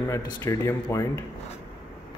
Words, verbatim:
I'm at Stadium Point.